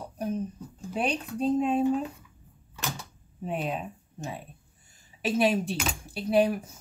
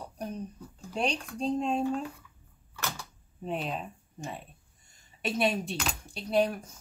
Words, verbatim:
een beetding nemen. Nee hè? Nee. Ik neem die. Ik neem